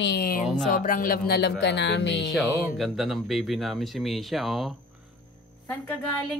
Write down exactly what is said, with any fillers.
Oo nga. Sobrang love na love ka namin. Misha, oh. Ganda ng baby namin si Misha, oh. Saan ka galing?